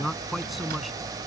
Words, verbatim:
not quite so much